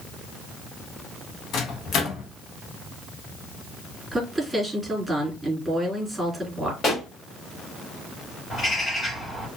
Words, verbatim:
Cook the fish until done in boiling salted water.